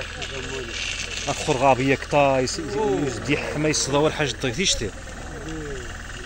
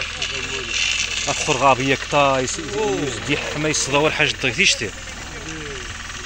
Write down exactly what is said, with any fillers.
الخرغابيه كتا يزدي حما يصداو الحاج الضيف تيشتي